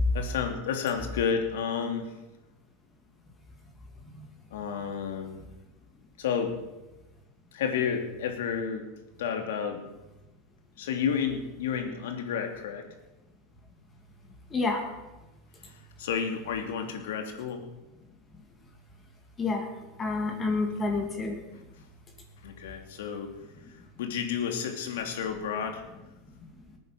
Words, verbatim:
That sounds that sounds good. Um, um, so have you ever thought about? So you were in you were in undergrad, correct? So you are you going to grad school? yeah, uh, I'm planning to. Okay. So would you do a se- semester abroad?